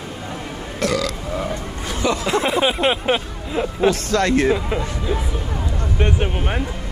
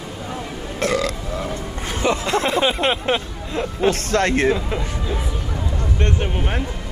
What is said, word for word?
We'll say it. Das ist der Moment.